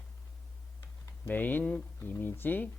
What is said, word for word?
메인 이미지